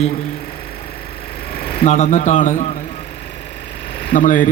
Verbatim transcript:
നടന്നിട്ടാണ് നമ്മളെ